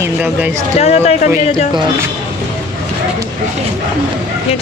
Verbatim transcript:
And guys, to pray to God.